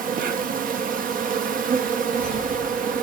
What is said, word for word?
(no speech)